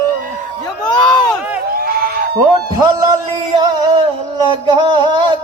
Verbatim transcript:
होठ लिया लगा